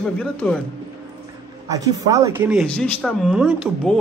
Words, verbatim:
a vida toda. Aqui fala que a energia está muito boa.